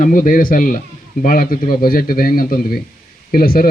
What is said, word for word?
ನಮಗೂ ಧೈರ್ಯ ಸಾಲಲ್ಲ, ಭಾಳ ಆಗ್ತೈತಿ ಬಜೆಟ್ ಇದೆ ಹೆಂಗೆ ಅಂತಂದ್ವಿ. ಇಲ್ಲ ಸರ್